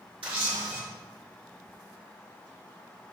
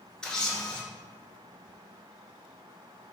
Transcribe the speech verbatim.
(no speech)